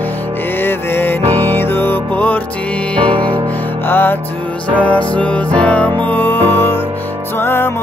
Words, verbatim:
He venido por ti, a tus brazos de amor, tu amor.